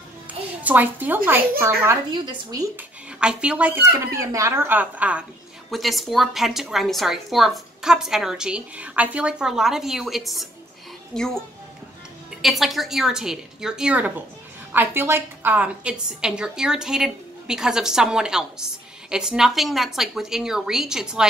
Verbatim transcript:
So I feel like for a lot of you this week, I feel like it's going to be a matter of, um, with this Four of Pent, I mean, sorry, Four of Cups energy, I feel like for a lot of you, it's, you, it's like you're irritated. You're irritable. I feel like um, it's, and you're irritated because of someone else. It's nothing that's like within your reach. It's like,